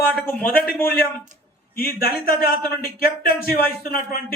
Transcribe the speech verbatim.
వాటికి మొదటి మూల్యం ఈ దళిత జాతి నుండి కెప్టెన్సీ వహిస్తున్నటువంటి